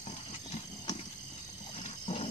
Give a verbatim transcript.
(no speech)